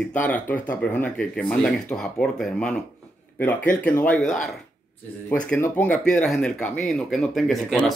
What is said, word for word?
citar a toda esta persona que, que mandan sí. estos aportes, hermano. Pero aquel que no va a ayudar, sí, sí, sí. pues que no ponga piedras en el camino, que no tenga ese corazón.